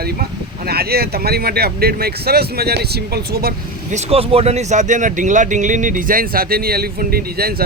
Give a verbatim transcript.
અને આજે તમારી માટે અપડેટમાં એક સરસ મજાની સિમ્પલ સોબર વિસ્કોસ બોર્ડરની સાથે અને ઢીંગલા ઢીંગલીની ડિઝાઇન સાથેની એલિફન્ટની ડિઝાઇન